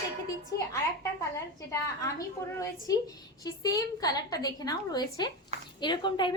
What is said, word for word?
দেখে দিচ্ছি আর একটা কালার যেটা আমি পরে রয়েছি, সেই সেম কালারটা দেখে নাও রয়েছে এরকম টাইপের।